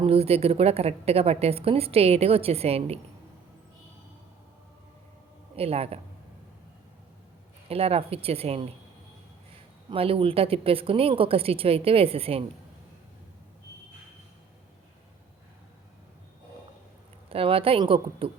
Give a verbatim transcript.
Loose దగ్గర కూడా కరెక్ట్గా పట్టేసుకొని స్ట్రైట్గా వచ్చేసేయండి. ఇలాగా ఇలా రఫ్ ఇచ్చేసేయండి. మళ్ళీ ఉల్టా తిప్పేసుకుని ఇంకొక స్టిచ్ అయితే వేసేసేయండి. తర్వాత ఇంకో కుట్టు